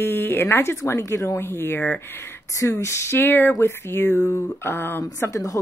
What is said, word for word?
And I just want to get on here to share with you um, something the Holy